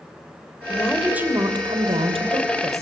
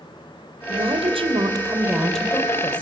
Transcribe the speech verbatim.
Why did you not come down to breakfast?